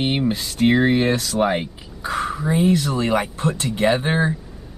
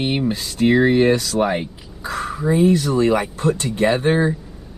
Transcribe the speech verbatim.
mysterious, like crazily like put together.